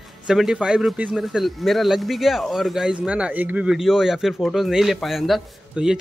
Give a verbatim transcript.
Seventy five rupees मेरे से मेरा लग भी गया। और गाइज मैं ना एक भी वीडियो या फिर फ़ोटोज़ नहीं ले पाया अंदर, तो ये